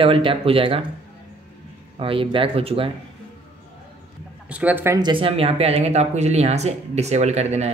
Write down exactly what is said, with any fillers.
Double tap हो जाएगा और ये बैक हो चुका है। उसके बाद फ्रेंड्स जैसे हम यहाँ पे आ जाएंगे तो आपको इजीली यहाँ से डिसेबल कर देना है।